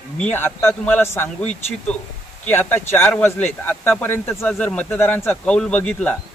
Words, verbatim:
मी आता तुम्हाला सांगू इच्छितो की आता चार वाजलेत, आतापर्यंतचा जर मतदारांचा कौल बघितला